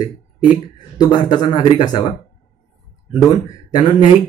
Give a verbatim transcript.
एक, तो भारताचा नागरिक असावा. दोन, त्यानं न्यायिक